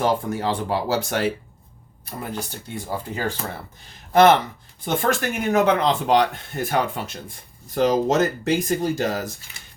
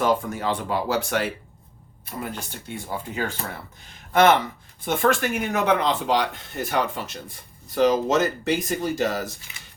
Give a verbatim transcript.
from the Ozobot website. I'm going to just stick these off to here for now. Um, so the first thing you need to know about an Ozobot is how it functions. So what it basically does